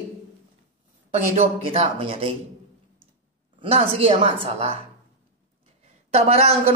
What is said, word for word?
penghidup kita menjadi. Nah segi amat salah. Tak barang